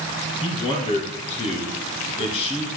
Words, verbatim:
He wondered, too, if she